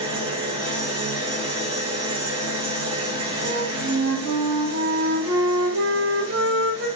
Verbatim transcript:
(no speech)